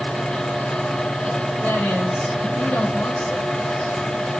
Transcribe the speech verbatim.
That is, we don't want cigarettes.